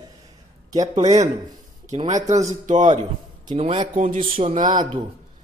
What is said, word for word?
que é pleno, que não é transitório, que não é condicionado